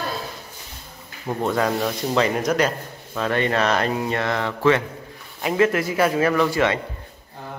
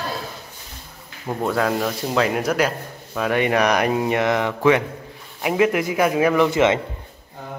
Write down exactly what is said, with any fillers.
Một bộ dàn nó trưng bày nên rất đẹp. Và đây là anh uh, Quyền. Anh biết tới Zika chúng em lâu chưa anh?